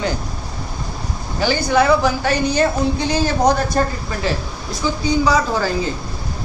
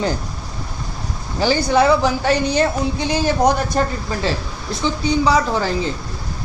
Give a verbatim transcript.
में, यानी कि सलाइवा बनता ही नहीं है, उनके लिए ये बहुत अच्छा ट्रीटमेंट है। इसको तीन बार दोहराएंगे।